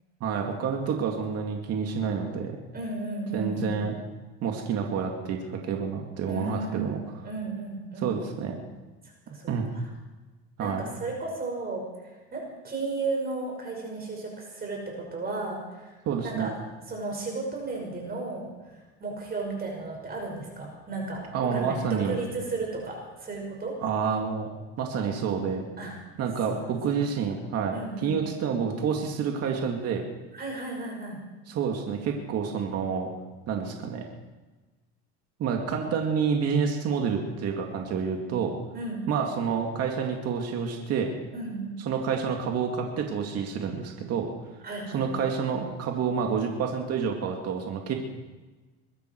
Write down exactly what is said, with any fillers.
はい。お金とかそんなに気にしないので、うんうん全然もう好きな方やっていただければなってうん。思いますけども。うんうんうんうん。そうですね。そっかそっうん。か。なんかはい。それこそ、ん金融の会社に就職するってことは、そうですね。なんかその仕事面での目標みたいなのってあるんですか？なんかあ、もうまわかんない。さに、独立するとか、そういうこと？ああ、もうまさにそうで、あ、なんかそう、僕自身、はい。うんうん。金融つっても僕投資する会社で、はいはいはいはい。そうですね。結構その、なんですかね。まあ簡単にビジネスモデルっていうか感じを言うと、うんまあその会社に投資をして、うん。その会社の株を買って投資するんですけど、はいその会はいはい。社の株をまあごじゅっパーセント以上買うと、そのけ